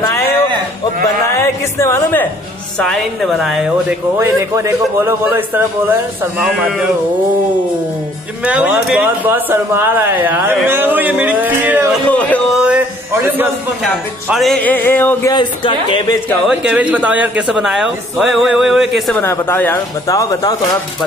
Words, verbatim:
बनाए वो बनाया किसने मालूम है? साइन ने बनाया। वो देखो वो ये देखो देखो बोलो बोलो इस तरह बोलो शर्माओ मारते हो। ओ मैं बहुत बहुत बहुत शर्मा रहा है यार। मैं हूँ ये मेरी खीर है। और ये ये हो गया इसका कैबेज का। ओए कैबेज बताओ यार कैसे बनाया हो? ओए ओए ओए कैसे बनाया बताओ यार बताओ बताओ थोड़ा।